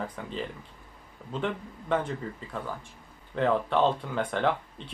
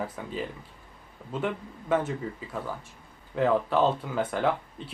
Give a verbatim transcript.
diyelim ki. Bu da bence büyük bir kazanç. Veyahut da altın mesela iki